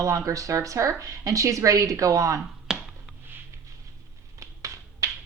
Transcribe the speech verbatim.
no longer serves her and she's ready to go on.